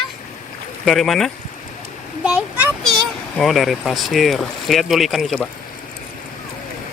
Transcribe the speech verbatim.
Dari mana? Dari pasir. Oh, dari pasir. Lihat dulu ikannya coba.